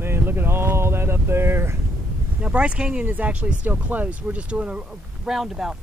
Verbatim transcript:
Man, look at all that up there. Now Bryce Canyon is actually still closed. We're just doing a, a roundabout